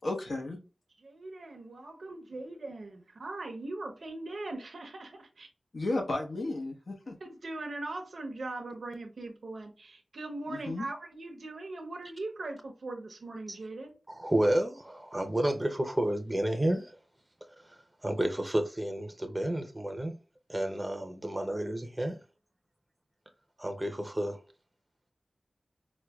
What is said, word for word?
Okay. Jaden, welcome, Jaden. Hi, you were pinged in. Yeah, by me. It's doing an awesome job of bringing people in. Good morning. Mm-hmm. How are you doing, and what are you grateful for this morning, Jaden? Well, I'm, what I'm grateful for is being in here. I'm grateful for seeing Mister Ben this morning and um, the moderators in here. I'm grateful for